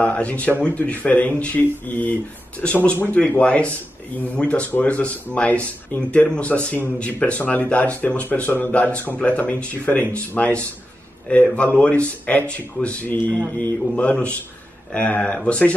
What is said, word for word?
A gente é muito diferente e somos muito iguais em muitas coisas, mas em termos assim de personalidade, temos personalidades completamente diferentes, mas é, valores éticos e, uhum. e humanos, é, vocês já